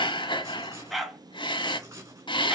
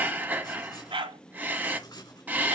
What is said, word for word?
(no speech)